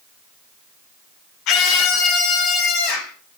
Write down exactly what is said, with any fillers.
(no speech)